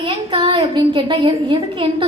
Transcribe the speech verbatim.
ஏன்க்கா அப்படின்னு கேட்டால் எ எதுக்கு என்கிட்ட